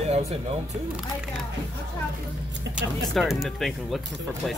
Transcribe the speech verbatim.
Yeah, I was saying no too. I'm starting to think of looking for places.